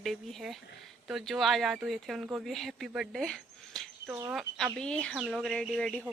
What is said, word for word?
Birthday भी है, तो जो आज़ाद हुए थे उनको भी हैप्पी बर्थडे। तो अभी हम लोग रेडी वेडी हो